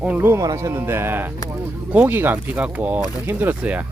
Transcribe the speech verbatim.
오늘 너무 많이 하셨는데 고기가 안 피갖고 좀 힘들었어요.